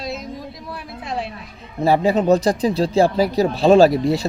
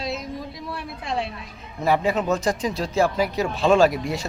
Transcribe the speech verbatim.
এই মোটেও আমি চালাই না। মানে আপনি এখন বলতে চাচ্ছেন যদি আপনাকে ভালো লাগে বিয়ে